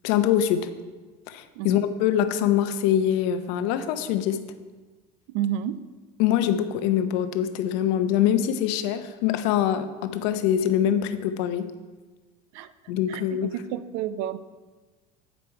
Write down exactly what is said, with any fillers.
C'est un peu au sud. Ils ont un peu l'accent marseillais, enfin l'accent sudiste. Mhm. Moi, j'ai beaucoup aimé Bordeaux, c'était vraiment bien, même si c'est cher. Enfin, en tout cas, c'est c'est le même prix que Paris. Donc, euh, C'est sûr que bon.